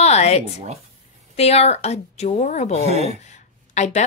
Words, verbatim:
but they are adorable. I bet